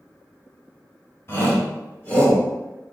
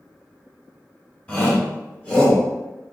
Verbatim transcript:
(no speech)